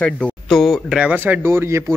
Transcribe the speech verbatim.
Side door. तो driver side door ये पूरा